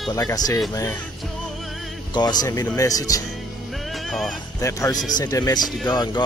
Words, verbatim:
But like I said, man, God sent me the message. Uh, that person sent that message to God, and God